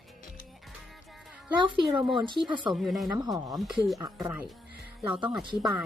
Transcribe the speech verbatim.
แล้วฟีโรโมนที่ผสมอยู่ในน้ำหอมคืออะไรเราต้องอธิบาย